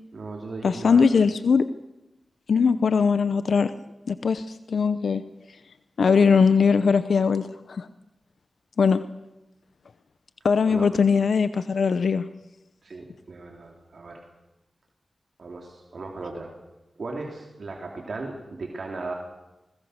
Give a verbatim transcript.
Los sándwiches del sur, y no me acuerdo cómo eran los otros ahora. Después tengo que abrir un libro de geografía de vuelta. Bueno, ahora mi Bueno, oportunidad de pasar al río. sí, de verdad. A ver, vamos, vamos con otra. ¿Cuál es la capital de Canadá?